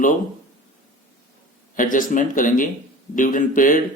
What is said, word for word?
लोग एडजस्टमेंट करेंगे। Dividend paid